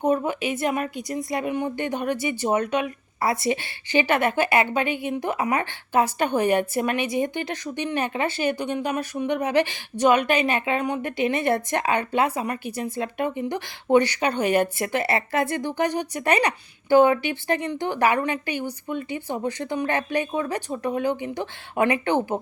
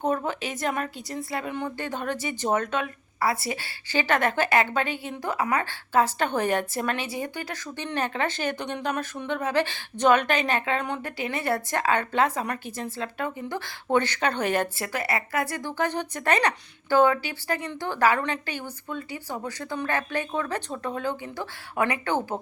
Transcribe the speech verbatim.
করব, এই যে আমার কিচেন স্ল্যাবের মধ্যে ধরো যে জল টল আছে সেটা দেখো একবারেই কিন্তু আমার কাজটা হয়ে যাচ্ছে। মানে যেহেতু এটা সুতির ন্যাকড়া সেহেতু কিন্তু আমার সুন্দরভাবে জলটা এই ন্যাকড়ার মধ্যে টেনে যাচ্ছে, আর প্লাস আমার কিচেন স্ল্যাবটাও কিন্তু পরিষ্কার হয়ে যাচ্ছে। তো এক কাজে দু কাজ হচ্ছে, তাই না? তো টিপসটা কিন্তু দারুণ একটা ইউজফুল টিপস, অবশ্যই তোমরা অ্যাপ্লাই করবে, ছোট হলেও কিন্তু অনেকটা উপকার।